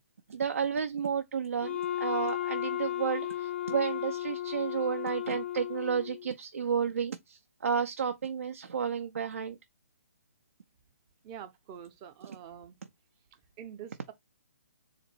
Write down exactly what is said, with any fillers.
There are always more to learn, uh, and in the world where industries change overnight and technology keeps evolving, uh, stopping means falling behind. Yeah, of course. Uh, in this